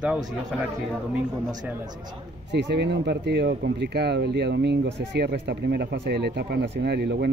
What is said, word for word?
Y ojalá que el domingo no sea la excepción. Sí, se viene un partido complicado el día domingo, se cierra esta primera fase de la etapa nacional y lo bueno